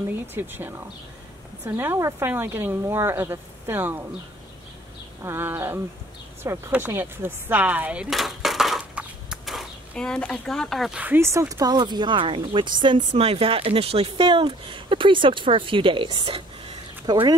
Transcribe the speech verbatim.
on the YouTube channel. So now we're finally getting more of the film, um, sort of pushing it to the side. And I've got our pre-soaked ball of yarn, which since my vat initially failed, it pre-soaked for a few days. But we're going to